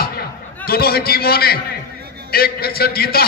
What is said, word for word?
दोनों ही टीमों ने एक मैच जीता